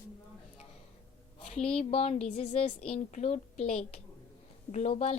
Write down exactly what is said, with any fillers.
Flea-borne diseases include plague, global